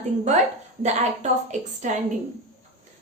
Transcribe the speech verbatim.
nothing but the act of extending.